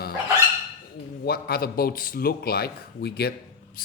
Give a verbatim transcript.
what other boats look like. We get